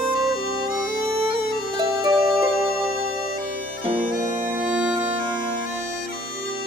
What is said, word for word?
(no speech)